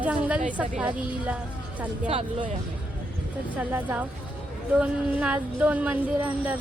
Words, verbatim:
जंगल सफारीला चाललोय तर चला जाऊ. दोन दोन मंदिरांना